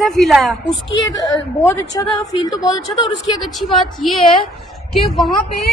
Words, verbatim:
Feel आया उसकी एक बहुत अच्छा था, फील तो बहुत अच्छा था। और उसकी एक अच्छी बात ये है कि वहाँ पे